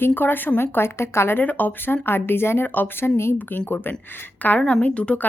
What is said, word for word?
booking করার সময় কয়েকটা কালারের অপশান আর ডিজাইনের অপশান নিয়েই বুকিং করবেন, কারণ আমি দুটো